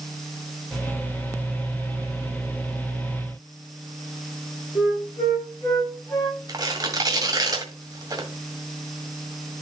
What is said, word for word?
(no speech)